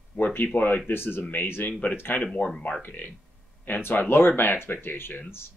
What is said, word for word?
where people are like, this is amazing, but it's kind of more marketing. And so I lowered my expectations,